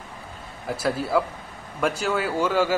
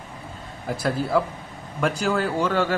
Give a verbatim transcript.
अच्छा जी, अब बचे हुए और अगर